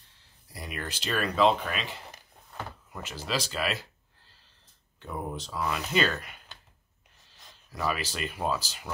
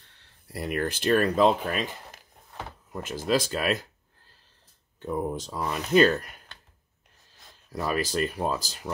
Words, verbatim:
And your steering bell crank, which is this guy, goes on here. And obviously, well, it's